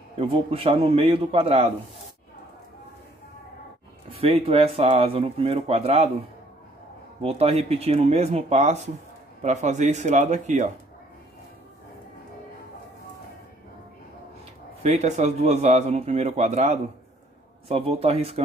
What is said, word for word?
eu vou puxar no meio do quadrado. Feito essa asa no primeiro quadrado, vou estar repetindo o mesmo passo para fazer esse lado aqui, ó. Feito essas duas asas no primeiro quadrado, só vou estar riscando